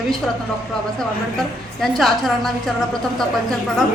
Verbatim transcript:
विश्वरत्न doctor Babasaheb Ambedkar यांच्या आचरणांना विचारायला प्रथमतः पंचायत प्रणाम